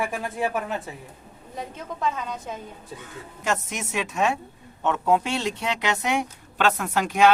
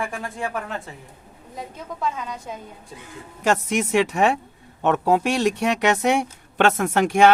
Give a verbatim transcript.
क्या करना चाहिए, पढ़ना चाहिए? लड़कियों को पढ़ाना चाहिए। चलिए ठीक। का सी सेट है और कॉपी लिखे कैसे, प्रश्न संख्या